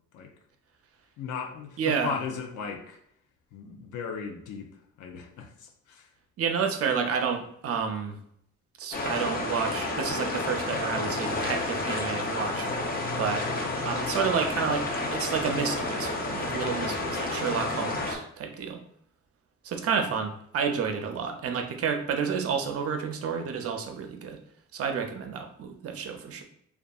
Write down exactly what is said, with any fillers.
like not yeah. the plot isn't like very deep, I guess. Yeah, no, that's fair. Like I don't um I don't watch. This is like the first ever I would say detective anime I've watched, but um, it's sort of like kind of like it's like a mystery, sort of like a little mystery, it's like Sherlock Holmes type deal. So it's kind of fun. I enjoyed it a lot, and like the character, but there's is also an overarching story that is also really good. So I'd recommend that that show for sure.